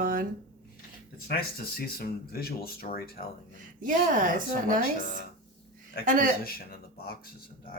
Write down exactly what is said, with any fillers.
on. It's nice to see some visual storytelling. Yeah, isn't so that nice? Uh, exposition and, it, in the boxes and dialogue.